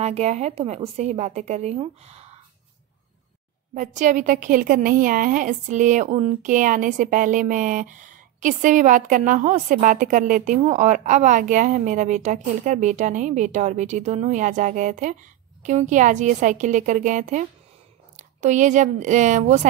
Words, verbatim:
आ गया है तो मैं उससे ही बातें कर रही हूँ। बच्चे अभी तक खेल कर नहीं आए हैं, इसलिए उनके आने से पहले मैं किससे भी बात करना हो उससे बातें कर लेती हूँ। और अब आ गया है मेरा बेटा खेलकर, बेटा नहीं बेटा और बेटी दोनों ही आज आ गए थे, क्योंकि आज ये साइकिल लेकर गए थे। तो ये जब वो